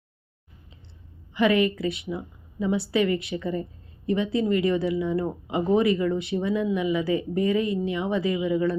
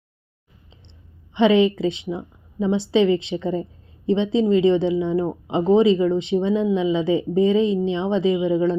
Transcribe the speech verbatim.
ಹರೇ ಕೃಷ್ಣ. ನಮಸ್ತೆ ವೀಕ್ಷಕರೇ. ಇವತ್ತಿನ ವಿಡಿಯೋದಲ್ಲಿ ನಾನು ಅಘೋರಿಗಳು ಶಿವನನ್ನಲ್ಲದೆ ಬೇರೆ ಇನ್ಯಾವ ದೇವರುಗಳನ್ನು